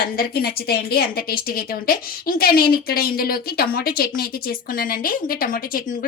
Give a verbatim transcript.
అందరికీ నచ్చుతాయండి, అంత టేస్టీగా అయితే ఉంటాయి. ఇంకా నేను ఇక్కడ ఇందులోకి టమాటో చట్నీ అయితే చేసుకున్నానండి. ఇంకా టమాటో చట్నీ